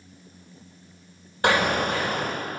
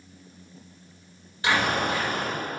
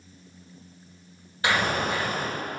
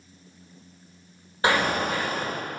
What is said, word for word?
(no speech)